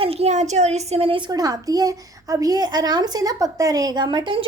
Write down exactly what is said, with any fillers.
हल्की आंच है और इससे मैंने इसको ढाँप दिया है। अब ये आराम से ना पकता रहेगा। मटन